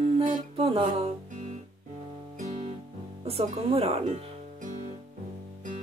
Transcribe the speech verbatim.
banan. Og så kom moralen.